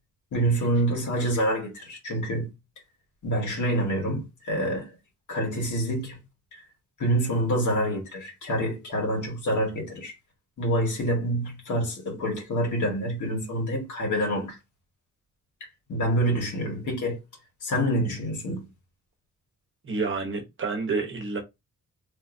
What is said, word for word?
Günün sonunda sadece zarar getirir. Çünkü ben şuna inanıyorum. E, kalitesizlik günün sonunda zarar getirir. Kar, kardan çok zarar getirir. Dolayısıyla bu tarz e, politikalar güdenler günün sonunda hep kaybeden olur. Ben böyle düşünüyorum. Peki sen ne düşünüyorsun? Yani ben de illa